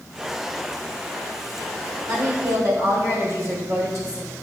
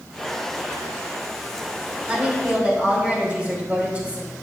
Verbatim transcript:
Let me feel that all your energies are devoted to